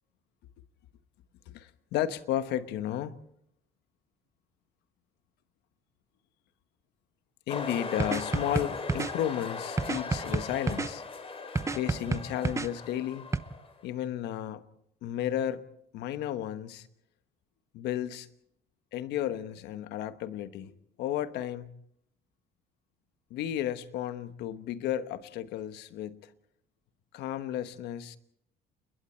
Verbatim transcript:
That's perfect, you know. Indeed, uh, small improvements teach resilience. Facing challenges daily, even uh, mirror minor ones, builds endurance and adaptability. Over time, we respond to bigger obstacles with calmlessness